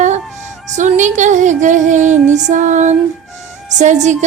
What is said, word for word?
सुनी कह गए निशान सज